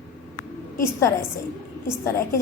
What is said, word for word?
इस तरह से, इस तरह के